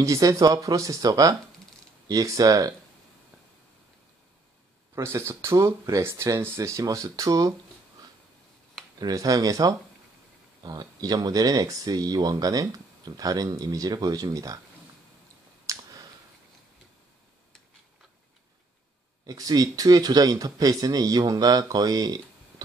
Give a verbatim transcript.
인지 센서와 프로세서가 이엑스알 프로세서 투, 그리고 엑스트랜스 시모스 투를 사용해서 어, 이전 모델인 엑스 이십일과는 좀 다른 이미지를 보여줍니다. 엑스 이십이의 조작 인터페이스는 이십일과 거의